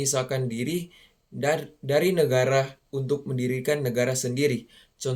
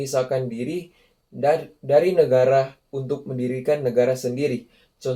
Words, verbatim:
memisahkan diri dari negara untuk mendirikan negara sendiri.